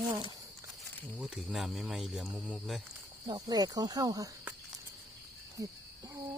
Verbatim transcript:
โอ้ถึงน้ำไม่ไหมเหลี่ยมมุมๆเลยดอกแรกของเฮาค่ะ